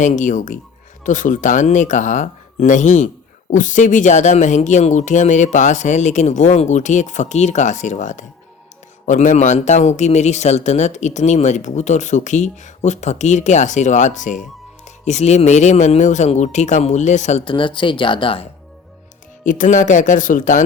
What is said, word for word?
महंगी होगी। तो सुल्तान ने कहा, नहीं, उससे भी ज़्यादा महंगी अंगूठियाँ मेरे पास हैं, लेकिन वो अंगूठी एक फ़कीर का आशीर्वाद है और मैं मानता हूँ कि मेरी सल्तनत इतनी मजबूत और सुखी उस फ़कीर के आशीर्वाद से है, इसलिए मेरे मन में उस अंगूठी का मूल्य सल्तनत से ज़्यादा है। इतना कहकर सुल्तान